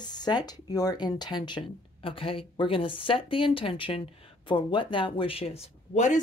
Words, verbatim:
Set your intention, okay? We're going to set the intention for what that wish is. What is